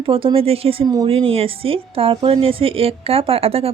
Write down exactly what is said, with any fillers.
প্রথমে দেখেছি মুড়ি নিয়ে এসেছি, তারপরে নিয়েছি এক কাপ আর আধা কাপ